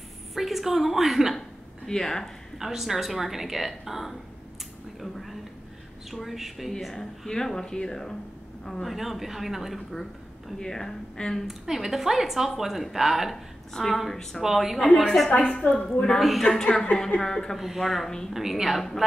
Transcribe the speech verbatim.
freak is going on? Yeah. I was just nervous we weren't gonna get um like overhead storage space. Yeah. You got lucky though. Oh, I know, having that little group. But yeah. And anyway, the flight itself wasn't bad. Speak um, for yourself. Well, you got water. Except I spilled water. Mom dumped her whole entire cup of water on me. I mean, yeah.